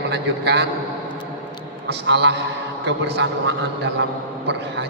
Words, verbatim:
Melanjutkan masalah kebersamaan dalam berhaji.